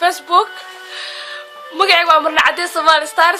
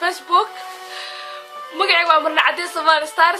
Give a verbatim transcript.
Facebook magacayga waa Marna Cade Soomaali Stars